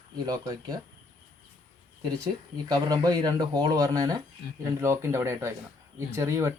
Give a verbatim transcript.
ഈ ലോക്ക് വയ്ക്കുക, തിരിച്ച് ഈ കവർ ഇടുമ്പോൾ ഈ രണ്ട് ഹോൾ പറഞ്ഞതിന് രണ്ട് ലോക്കിൻ്റെ അവിടെ ആയിട്ട് വയ്ക്കണം. ഈ ചെറിയ